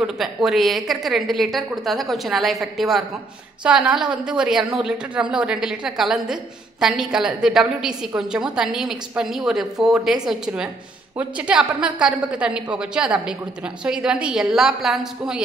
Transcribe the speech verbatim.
கொடுப்பேன். ஒரு ஏக்கருக்கு ரெண்டு லிட்டர் கொடுத்தா தான் கொஞ்சம் நல்லா எஃபெக்டிவாக இருக்கும். ஸோ அதனால் வந்து ஒரு இரநூறு லிட்டர் ட்ரம்மில் ஒரு ரெண்டு லிட்டரை கலந்து தண்ணி கலந்து டபிள்யூடிசி கொஞ்சமும் தண்ணியும் மிக்ஸ் பண்ணி ஒரு ஃபோர் டேஸ் வச்சுருவேன். வச்சுட்டு அப்புறமா கரும்புக்கு தண்ணி போக வச்சு அதை அப்படியே கொடுத்துருவேன். ஸோ இது வந்து எல்லா பிளான்ட்ஸ்க்கும்